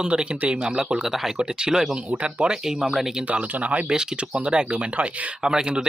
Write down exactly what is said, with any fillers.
ধরে কিন্তু এই মামলা কলকাতা হাইকোর্টে ছিল এবং ওঠার পরে এই মামলা নিয়ে কিন্তু আলোচনা হয়, বেশ কিছুক্ষণ ধরে এগ্রিমেন্ট হয়। আমরা কিন্তু